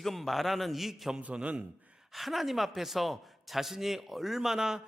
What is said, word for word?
지금 말하는 이 겸손은 하나님 앞에서 자신이 얼마나